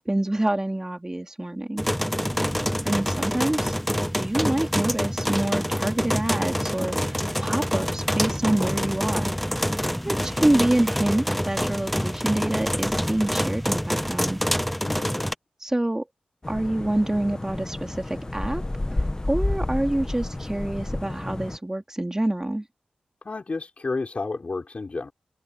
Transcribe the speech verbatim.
happens without any obvious warning. And sometimes you might notice more targeted ads or pop-ups based on where you are, which can be a hint that your location data is being shared in the background. So, are you wondering about a specific app, or are you just curious about how this works in general? I'm just curious how it works in general.